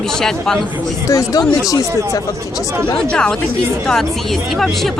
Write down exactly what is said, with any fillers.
обещает пан Хвост. То есть дом не числится фактически, да? Ну да, вот такие ситуации есть. И вообще